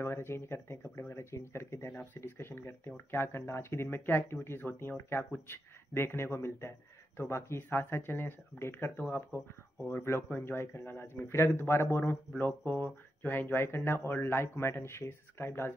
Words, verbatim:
वगैरह चेंज करते हैं, कपड़े वगैरह चेंज करके देन आपसे डिस्कशन करते हैं और क्या करना, आज के दिन में क्या एक्टिविटीज़ होती हैं और क्या कुछ देखने को मिलता है। तो बाकी साथ साथ चलें, अपडेट करता हूँ आपको और ब्लॉग को एंजॉय करना लाजमी। फिर अगर दोबारा बोल रहा हूँ, ब्लॉग को जो है एंजॉय करना और like comment and share subscribe लाजमी